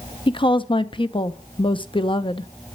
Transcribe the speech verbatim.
He calls my people most beloved.